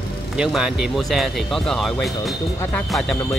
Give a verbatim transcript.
Nhưng mà anh chị mua xe thì có cơ hội quay thưởng trúng ét hát ba trăm năm mươi